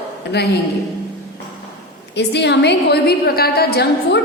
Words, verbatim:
रहेंगे। इसलिए हमें कोई भी प्रकार का जंक फूड